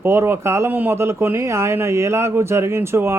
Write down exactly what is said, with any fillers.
పూర్వకాలము మొదలుకొని ఆయన ఎలాగూ జరిగించువాడు